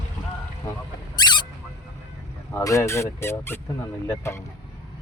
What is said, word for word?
ಅದೇ ಅದೇ ಕೇಳಕತ್ತಿ ನಾನು ಇಲ್ಲೇ ತಗೊಂಡು